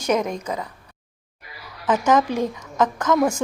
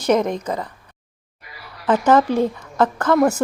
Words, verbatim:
शेअरही करा. आता आपले अख्खा मसूर